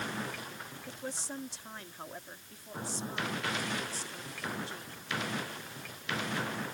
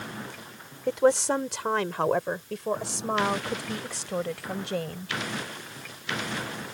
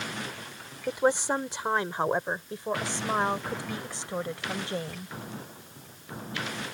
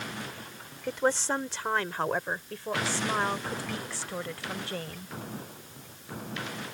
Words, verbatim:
It was some time, however, before a smile could be extorted from Jane.